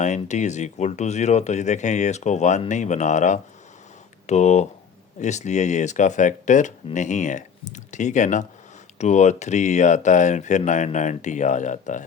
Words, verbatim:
Ninety is equal to zero. तो ये देखें ये इसको वन नहीं बना रहा, तो इसलिए ये इसका फैक्टर नहीं है। ठीक है ना, टू और थ्री आता है, फिर नाइन नाइन्टी आ जाता है।